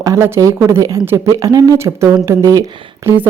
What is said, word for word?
అలా చేయకూడదే అని చెప్పి అనన్య చెప్తూ ఉంటుంది. ప్లీజ్